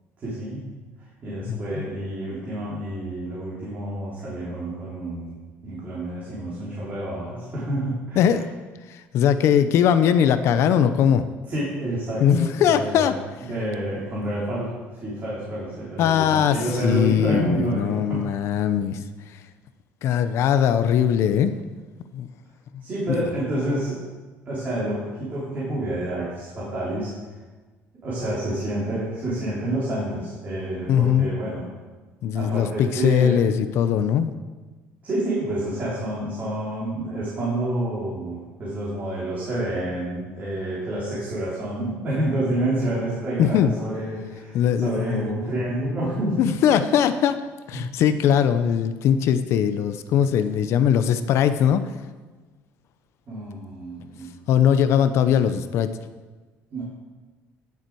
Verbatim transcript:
Sí, sí. Y después, y última, y lo último salieron con, en Colombia decimos un chorro de babas. O sea, que, que iban bien y la cagaron o cómo. Sí, exacto. De, de, con Red Bull. Sí, sabes cuál es el, el Ah, martillo de, de sí, no Mjolnir. mames. Cagada horrible, ¿eh? Sí, pero entonces, o sea, lo poquito que jugué de Arx Fatalis, o sea, se siente, se sienten los años, eh, porque, Ujú. bueno, Los aparte que, píxeles y todo, ¿no? sí, sí, pues, o sea, son, son, es cuando, pues, los modelos se ven, eh, que las texturas son en dos dimensiones proyectadas sobre, Le- sobre un le- triángulo. Sí, claro, el pinche este, los, ¿cómo se les llama? Los sprites, ¿no? Mm, O no llegaban todavía los sprites. no,